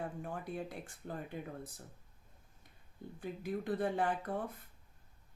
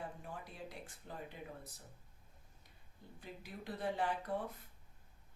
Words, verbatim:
have not yet exploited also. Due to the lack of